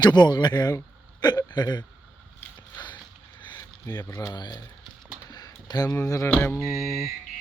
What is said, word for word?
จะบอกแล้วเรียบร้อยทำระดม